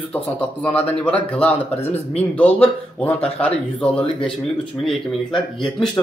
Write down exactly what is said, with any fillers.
yuz to'qson to'qqiz donadan iborat. Glavni prizimiz ming dollar. Undan tashqari yuz dollarlik, besh minglik, uch minglik, ikki mingliklar yetmish